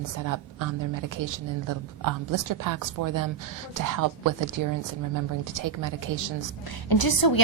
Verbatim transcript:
set up um, their medication in little um, blister packs for them to help with adherence and remembering to take medications. And just so we